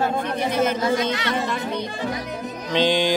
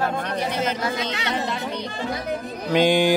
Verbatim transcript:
Mi